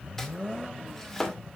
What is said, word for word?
(no speech)